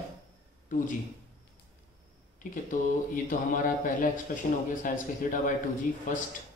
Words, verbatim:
To जी। ठीक है, तो ये तो हमारा पहला एक्सप्रेशन हो गया sine square theta by two ji first